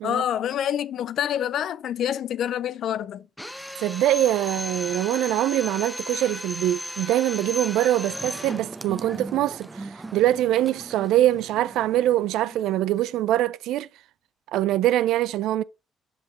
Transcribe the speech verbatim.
اه، بما انك مغتربة بقى فانت لازم تجربي الحوار ده. تصدقي يا رمضان، انا عمري ما عملت كشري في البيت، دايما بجيبه من بره وبستسهل بس لما كنت في مصر. دلوقتي بما اني في السعوديه مش عارفه اعمله، مش عارفه يعني ما بجيبوش من بره كتير او نادرا يعني عشان هو